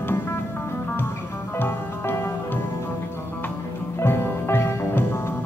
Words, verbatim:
(no speech)